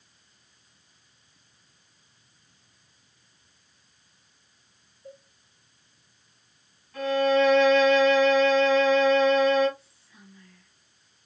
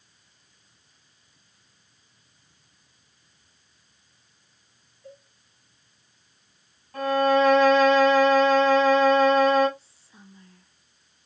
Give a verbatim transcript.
Summer.